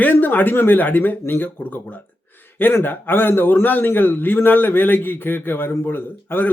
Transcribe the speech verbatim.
பேர்ந்தும் அடிமை மேலே அடிமை நீங்கள் கொடுக்கக்கூடாது. ஏனென்றால் அவர் அந்த ஒரு நாள் நீங்கள் லீவு நாளில் வேலைக்கு கேட்க வரும்பொழுது அவர்கள்